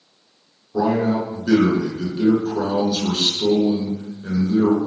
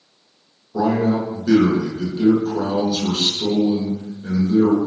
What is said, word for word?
cried out bitterly that their crowns were stolen and their